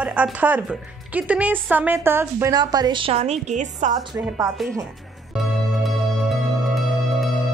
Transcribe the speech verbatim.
और अथर्व कितने समय तक बिना परेशानी के साथ रह पाते हैं।